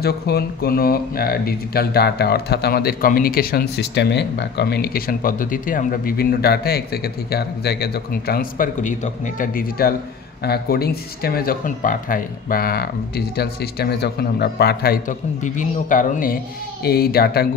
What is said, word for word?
যখন কোনো digital data অর্থাৎ আমাদের কমিউনিকেশন সিস্টেমে বা কমিউনিকেশন পদ্ধতিতে আমরা বিভিন্ন ডাটা এক জায়গা থেকে আরেক জায়গায় যখন ট্রান্সফার করি, তখন এটা ডিজিটাল কোডিং সিস্টেমে যখন পাঠাই বা ডিজিটাল সিস্টেমে যখন আমরা পাঠাই, তখন বিভিন্ন কারণে এই ডাটাগুলো